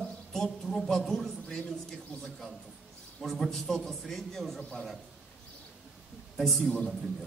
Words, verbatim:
тот трубадур из бременских музыкантов. Может быть, что-то среднее уже пора. Тосила, например.